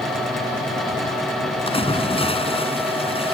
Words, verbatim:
(no speech)